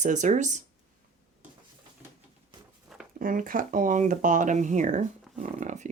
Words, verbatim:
scissors and cut along the bottom here. I don't know if you